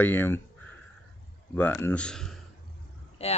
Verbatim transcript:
volume buttons.